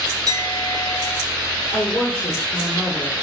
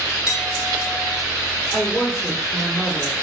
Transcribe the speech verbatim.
I worship my mother.